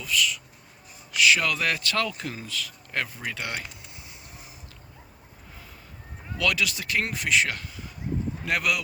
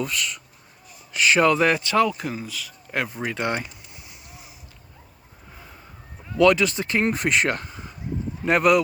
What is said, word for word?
show their tokens every day? Why does the kingfisher never